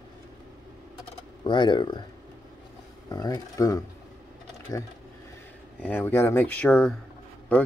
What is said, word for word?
right over. All right, boom. Okay, and we got to make sure